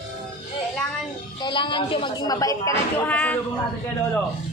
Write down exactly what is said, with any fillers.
Kailangan, kailangan Jo maging mabait ka na Jo ha.